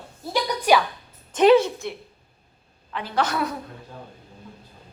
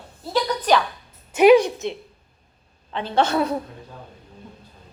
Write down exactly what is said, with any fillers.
이게 끝이야. 제일 쉽지? 아닌가?